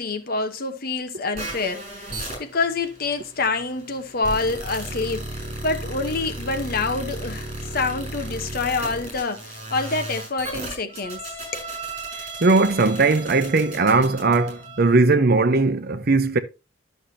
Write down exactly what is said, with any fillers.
Sleep also feels unfair because it takes time to fall asleep, but only one loud sound to destroy all the all that effort in seconds. You know what? Sometimes I think alarms are the reason morning uh, feels stressful.